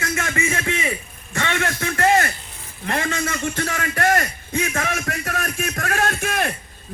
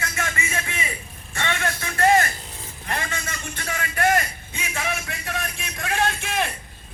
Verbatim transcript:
BJP ధరలు వేస్తుంటే మౌనంగా కూర్చున్నారంటే ఈ ధరలు పెంచడానికి పెరగడానికి